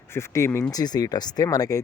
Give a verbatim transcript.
fifty మించి seat వస్తే మనకైతే